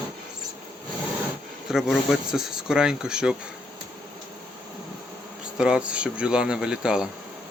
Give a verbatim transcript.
Треба робити це скоренько, щоб старатися, щоб бджола не вилітала.